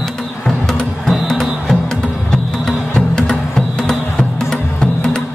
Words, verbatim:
(no speech)